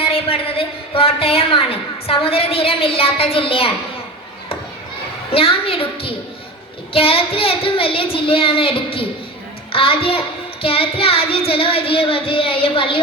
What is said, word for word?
അറിയപ്പെടുന്നത് കോട്ടയമാണ്. സമുദ്രതീരമില്ലാത്ത ജില്ലയാണ്. ഞാൻ ഇടുക്കി. കേരളത്തിലെ ഏറ്റവും വലിയ ജില്ലയാണ് ഇടുക്കി. ആദ്യ കേരളത്തിലെ ആദ്യ ജലവൈദ്യുത പദ്ധതിയായ പള്ളി